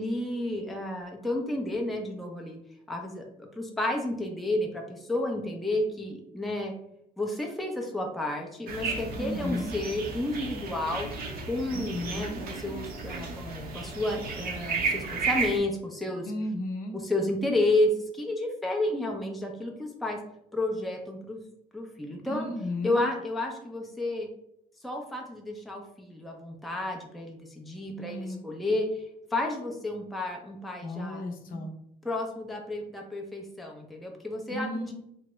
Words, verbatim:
E, ah, então entender, né, de novo ali, para os pais entenderem, pra pessoa entender que, né, você fez a sua parte, mas que aquele é um ser individual com, né, com os seus, ah, com com a sua, eh, seus pensamentos, com seus com Uhum. seus interesses, que diferem realmente daquilo que os pais projetam para os para o filho. Então, eu Uhum. a eu acho que você só o fato de deixar o filho à vontade pra ele decidir, pra ele Hum. escolher, faz de você um par um pai já Olha só. próximo da pre da perfeição, entendeu? Porque você a Hum.